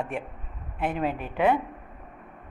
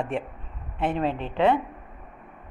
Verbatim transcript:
ആദ്യം അതിന് വേണ്ടിയിട്ട്